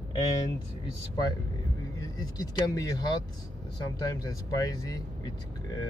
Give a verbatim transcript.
and it's it, it can be hot sometimes and spicy with uh,